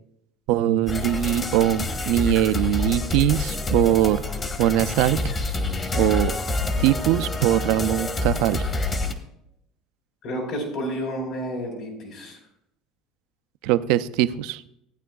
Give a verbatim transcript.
poliomielitis por Mona Salas o tifus por Ramón Cajal. Creo que es poliomielitis. Creo que es tifus.